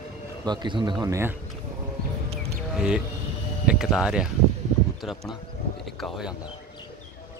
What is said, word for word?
बाकी तुहानूं दिखाने आ ये एक तार आ कबूतर अपना एक हो जाता